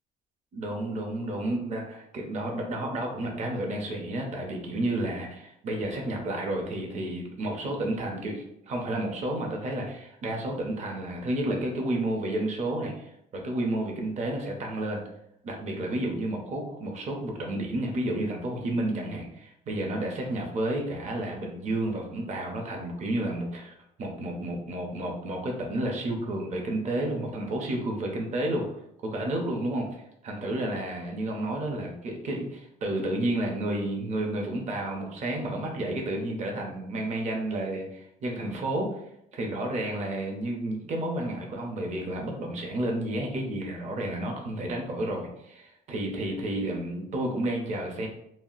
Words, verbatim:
Đúng, đúng, đúng, đó, kiểu, đó đó đó đó cũng là cái mà tớ đang suy nghĩ á. Tại vì, kiểu như là, bây giờ sáp nhập lại rồi thì thì một số tỉnh thành, kiểu không phải là một số mà tớ thấy là đa số tỉnh thành là thứ nhất là cái cái quy mô về dân số này, rồi cái quy mô về kinh tế nó sẽ tăng lên. Đặc biệt là ví dụ như một khúc một số khu vực trọng điểm này, ví dụ như thành phố Hồ Chí Minh chẳng hạn, bây giờ nó đã sáp nhập với cả là Bình Dương và Vũng Tàu, nó thành một, kiểu như là, một một một một một một một cái tỉnh là siêu cường về kinh tế luôn, một thành phố siêu cường về kinh tế luôn, của cả nước luôn, đúng không? Thành thử ra là như ông nói đó là cái cái từ tự nhiên là người người người Vũng Tàu một sáng mở mắt dậy cái tự nhiên trở thành mang mang danh là dân thành phố. Thì rõ ràng là như cái mối quan ngại của ông về việc là bất động sản lên giá hay cái gì là rõ ràng là nó không thể tránh khỏi rồi. Thì thì thì ừm, tôi cũng đang chờ xem